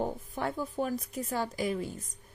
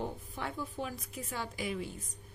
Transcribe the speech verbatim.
five of wands के साथ Aries,